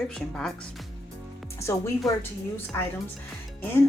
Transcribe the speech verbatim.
description box. So we were to use items in